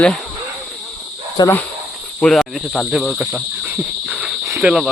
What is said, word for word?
चला पुढे आणि चालते बघ कसा त्याला